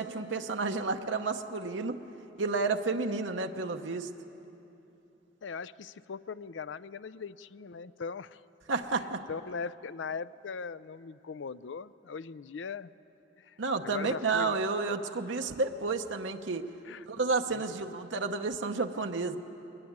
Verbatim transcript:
Tinha um personagem lá que era masculino e lá era feminino, né, pelo visto. É, eu acho que se for pra me enganar, me engana direitinho, né? Então, então na, época, na época não me incomodou. Hoje em dia... Não, também não. Eu, eu descobri isso depois também, que todas as cenas de luta eram da versão japonesa.